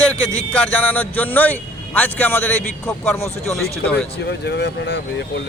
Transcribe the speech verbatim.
এদেরকে ধিক্কার জানানোর জন্যই আজকে আমাদের এই বিক্ষোভ কর্মসূচি অনুষ্ঠিত হয়েছে।